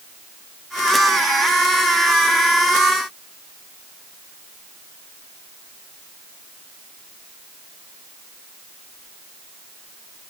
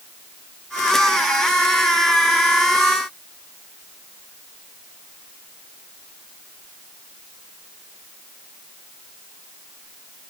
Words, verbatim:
(no speech)